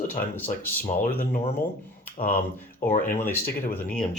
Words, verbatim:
the time it's like smaller than normal, um, or and when they stick it with an E M